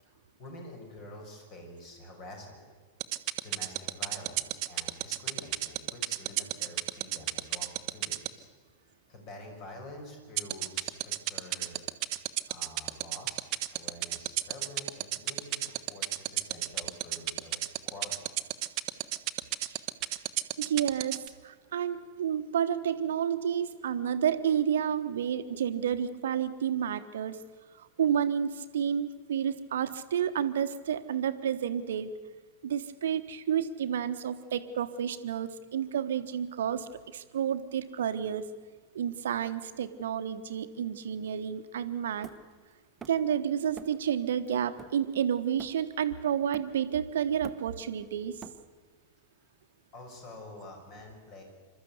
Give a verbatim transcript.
Women and girls face harassment, domestic violence, and discrimination with limited freedom and opportunities. Combating violence through stricter uh, laws, awareness programs, and community support is essential for real equality. Yes, and but the technology is another area where gender equality matters. Women in STEAM fields are still underst- underrepresented despite huge demands of tech professionals, encouraging girls to explore their careers in science, technology, engineering, and math can reduce the gender gap in innovation and provide better career opportunities. Also, uh, men play